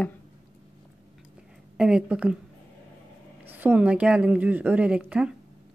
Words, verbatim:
Evet bakın sonuna geldim düz örerekten